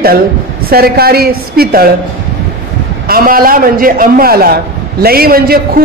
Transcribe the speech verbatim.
सरकारी इस्पितळ, आम्हाला म्हणजे आम्हाला, लई म्हणजे खूप.